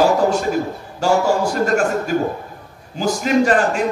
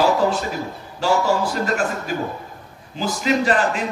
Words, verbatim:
দাওয়াত অবশ্যই দিব, দাওয়াত মুসলিমদের কাছে দিব। মুসলিম যারা দিন